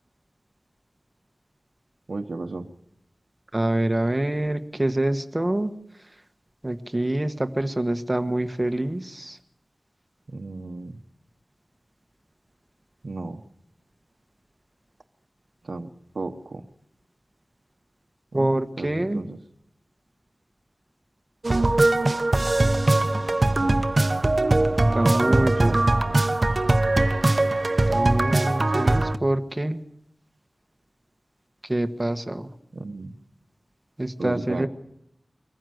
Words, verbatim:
Uy, ¿qué pasó? A ver, a ver, ¿qué es esto? Aquí esta persona está muy feliz. Mm, no, tampoco. Bueno, ¿Por dale qué? entonces. Está muy feliz. Está muy feliz porque ¿qué pasó? Mm, Está pues cele- va.